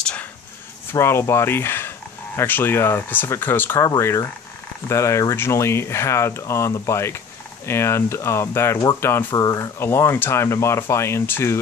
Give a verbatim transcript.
throttle body, actually a Pacific Coast carburetor that I originally had on the bike, and um, that I had worked on for a long time to modify into